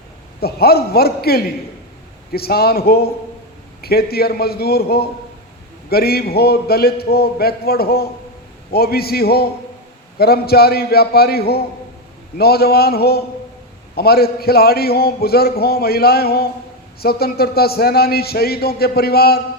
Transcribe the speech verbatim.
तो हर वर्ग के लिए, किसान हो, खेती और मजदूर हो, गरीब हो, दलित हो, बैकवर्ड हो, ओबीसी हो, कर्मचारी, व्यापारी हो, नौजवान हो, हमारे खिलाड़ी हों, बुजुर्ग हों, महिलाएं हों, स्वतंत्रता सेनानी, शहीदों के परिवार,